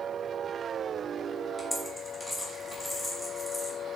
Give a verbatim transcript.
(no speech)